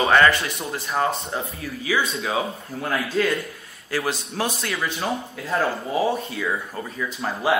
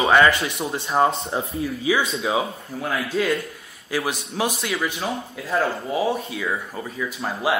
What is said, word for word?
I actually sold this house a few years ago, and when I did, it was mostly original. It had a wall here, over here to my left.